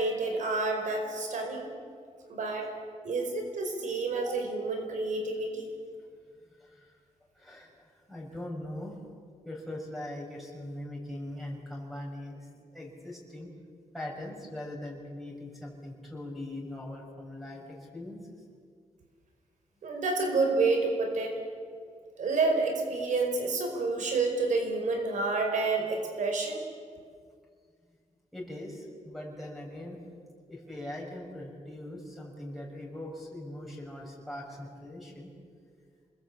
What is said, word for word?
created art that's stunning. But is it the same as the human creativity? I don't know. It feels like it's mimicking and combining existing patterns rather than creating something truly novel from lived experiences. That's a good way to put it. Lived experience is so crucial to the human heart and expression. It is, but then again, if A I can produce something that evokes emotion or sparks inspiration,